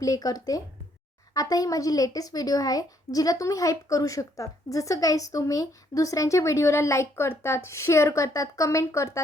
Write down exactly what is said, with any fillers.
Play करते. आता ही माझी लेटेस्ट व्हिडिओ आहे जिला तुम्ही हाईप करू शकता. जसं गाईज तुम्ही दुसऱ्यांच्या व्हिडिओला लाईक करतात, शेअर करतात, कमेंट करतात,